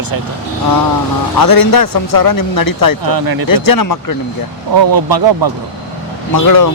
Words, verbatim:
ಅದರಿಂದ ಸಂಸಾರ ನಿಮ್ಗೆ ನಡೀತಾ ಇತ್ತು. ಎಷ್ಟು ಜನ ಮಕ್ಕಳು ನಿಮಗೆ? ಒಬ್ಬ ಮಗ ಒಬ್ಬ ಮಗಳು. ಮಗಳು